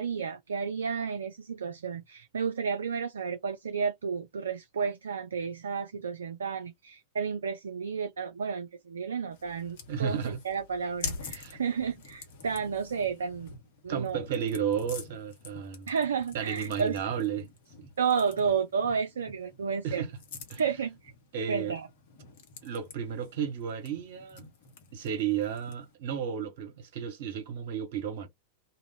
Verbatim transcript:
haría? ¿Qué haría en esa situación? Me gustaría primero saber cuál sería tu, tu respuesta ante esa situación tan, tan imprescindible, tan, bueno, imprescindible no, tan, ¿cómo sería la palabra? Tan, no sé, tan, Tan pe- no, peligrosa, tan, tan o sea, inimaginable. Sí. todo, todo, todo eso lo que tú mencionas. Eh, ¿Verdad? lo primero que yo haría sería, no, lo prim- es que yo, yo soy como medio pirómano.